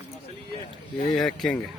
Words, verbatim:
ये है किंग।